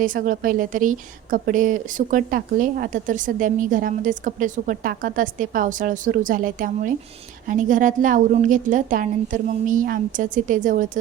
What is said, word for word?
ते सगळं पहिले तरी कपडे सुकत टाकले. आता तर सध्या मी घरामध्येच कपडे सुकत टाकत असते, पावसाळा सुरू झाला आहे त्यामुळे. आणि घरातलं आवरून घेतलं. त्यानंतर मग मी आमच्याच इथे जवळचं